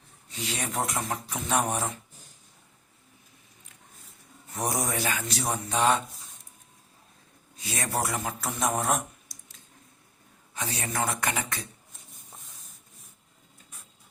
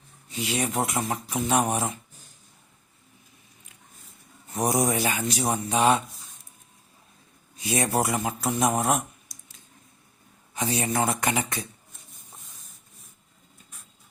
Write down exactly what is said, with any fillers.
ஏ போட்டில் மட்டும்தான் வரும். ஒருவேளை அஞ்சு வந்தா ஏ போர்டில் மட்டும்தான் வரும். அது என்னோட கணக்கு.